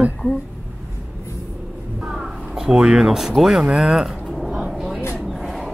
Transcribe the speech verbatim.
こういうのすごいよね。